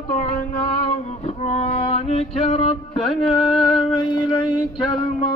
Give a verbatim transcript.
طعنا غفرانك ربنا وإليك المصير.